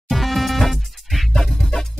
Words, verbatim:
(no speech)